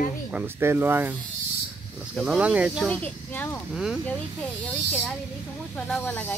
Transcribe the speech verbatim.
cuando ustedes lo hagan. Los que no lo han hecho. Yo vi que, mi amor, ¿Mm? yo vi que, yo vi que David le hizo mucho al agua a la gallina.